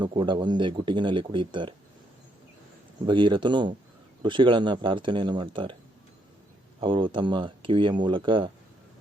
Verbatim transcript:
ಕೂಡ ಒಂದೇ ಗುಟಿಗಿನಲ್ಲಿ ಕುಡಿಯುತ್ತಾರೆ. ಭಗೀರಥನು ಋಷಿಗಳನ್ನು ಪ್ರಾರ್ಥನೆಯನ್ನು ಮಾಡ್ತಾರೆ. ಅವರು ತಮ್ಮ ಕಿವಿಯ ಮೂಲಕ